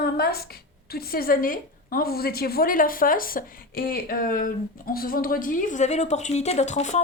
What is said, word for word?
un masque toutes ces années, hein, vous vous étiez voilé la face, et euh, en ce vendredi, vous avez l'opportunité d'être enfin